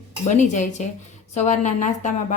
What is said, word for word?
બની જાય છે. સવારના નાસ્તામાં